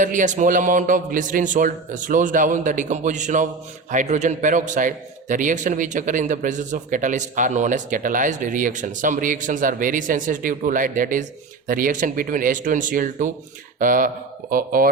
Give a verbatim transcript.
A small amount of glycerin salt slows down the decomposition of hydrogen peroxide. The reaction which occur in the presence of catalyst are known as catalyzed reactions. Some reactions are very sensitive to light, that is the reaction between H two and C L two uh, or